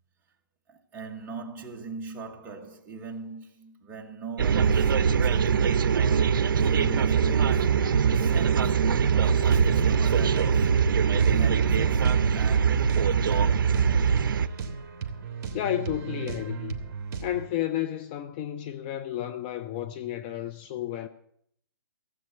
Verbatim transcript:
and not choosing shortcuts even when no You're one not the is noise around you, please remain seated until the aircraft is parked, and the fasten seatbelt sign has been switched off. You may then leave the aircraft through the forward door. Yeah, I totally agree. And fairness is something children learn by watching adults so well.